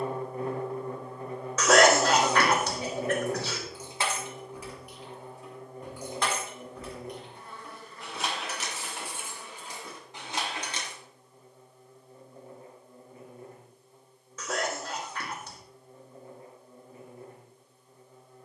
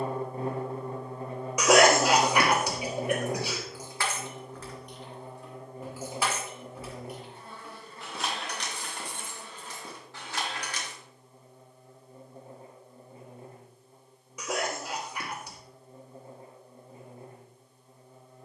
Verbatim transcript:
(no speech)